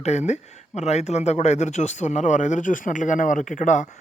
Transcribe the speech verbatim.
అయింది. మరి రైతులంతా కూడా ఎదురు చూస్తున్నారు. వారు ఎదురు చూసినట్లుగానే వారికి ఇక్కడ